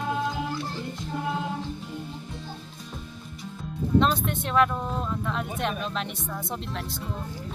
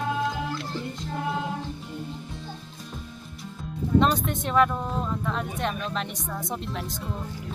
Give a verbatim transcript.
नमस्ते सेवारो। अन्त आज चाहिँ हाम्रो भानिस सबित भानिसको